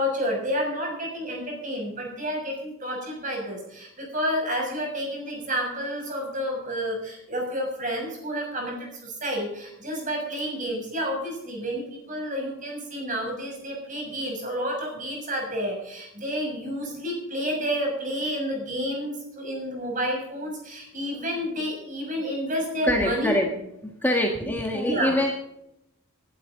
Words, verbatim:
tortured. They are not getting entertained, but they are getting tortured by this. Because as you are taking the examples of the uh, of your friends who have committed suicide just by playing games. Yeah, obviously many people, uh, you can see nowadays they play games. A lot of games are there. They usually play their play in the games in the mobile phones. Even they even invest their Correct, money. correct, correct. Eh, Yeah. Even